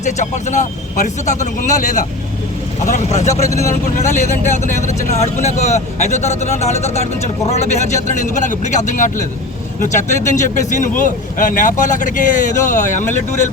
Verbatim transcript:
చెప్పాల్సిన పరిస్థితి అతనికి ఉందా లేదా? అతను ఒక ప్రజాప్రతినిధి అనుకుంటున్నాడా, లేదంటే అతను ఏదైనా చిన్న ఆడుకునే ఐదో తరగతిలో నాలుగో తరగతి ఆడుకుని కుర్రోళ్ళ బిహేవ్ చేస్తున్నాడు ఎందుకు నాకు ఇప్పటికీ అర్థం కావట్లేదు. నువ్వు చెత్త ఎత్తని చెప్పేసి నువ్వు నేపాల్ అక్కడికి ఏదో ఎమ్మెల్యే టూర్